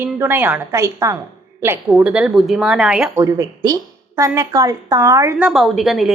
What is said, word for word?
പിന്തുണയാണ്, കൈത്താങ്ങ് അല്ലെ. കൂടുതൽ ബുദ്ധിമാനായ ഒരു വ്യക്തി തന്നെക്കാൾ താഴ്ന്ന ഭൗതിക നില